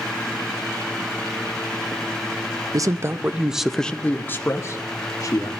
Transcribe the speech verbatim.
Isn't that what you sufficiently express? Yeah.